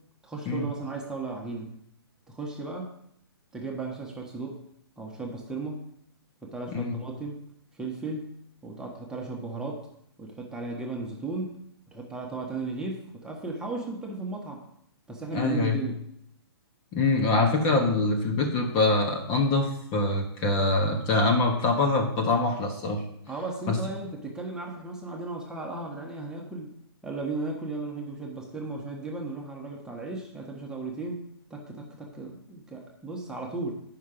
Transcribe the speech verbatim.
تخش تقول له مثلا عايز طاوله عجينه، تخش بقى تجيب بقى مثلا شويه صدوق او شويه بسطرمه، تحط عليها شويه مم. طماطم، فلفل، وتقعد تحط عليها شويه بهارات، وتحط عليها جبن وزيتون، وتحط عليها طبقه تاني رغيف، وتقفل الحوش وتاكل في المطعم. بس احنا ايوه بنعمله ايوه. كده. مم. على فكرة اللي في البيت بيبقى أنضف، آه، ك بتاع، أما بتاع بره بيبقى طعمه أحلى الصراحة. اه بس انت بس بقى انت بتتكلم، عارف احنا مثلا قاعدين انا واصحابي على القهوه، يا جدعان ايه هناكل؟ يلا بينا ناكل، يلا نروح نجيب شويه بسطرمه وشويه جبن، ونروح على الراجل بتاع العيش، هات يا باشا طاولتين، تك تك تك. ك- بص على طول.